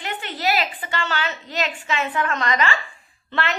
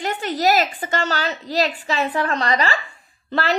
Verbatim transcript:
से ये x का मान, ये x का आंसर हमारा मान